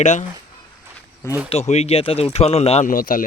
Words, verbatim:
અમુક તો હોઈ ગયા હતા તો ઉઠવાનું નામ નહોતા લે.